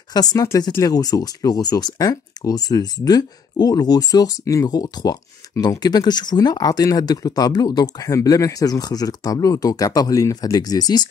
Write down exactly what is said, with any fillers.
خاصنا ثلاثه لي ريسورس لو ريسورس واحد ريسورس اثنين والريسورس نيميرو ثلاثة. دونك كيف كنشوفوا هنا عطينا هذاك لو طابلو، دونك حنا بلا ما نحتاجو نخرجوا داك الطابلو دونك عطاوه لينا في هذا ليكزيرسيس.